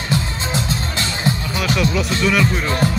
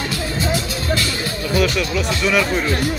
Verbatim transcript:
Arkadaşlar burası döner kuyruğu.